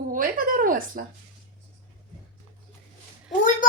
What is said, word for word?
Ой, яка доросла.